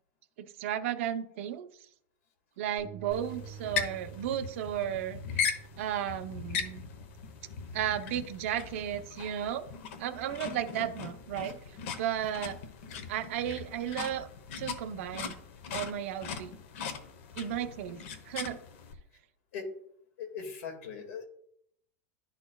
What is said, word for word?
extravagant things like boats or boots or um uh big jackets, you know. I'm I'm not like that, no, right? But I I I love to combine all my outfit in my case. E- e- Exactly.